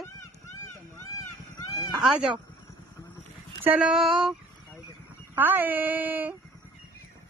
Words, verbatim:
आ जाओ, चलो हाय।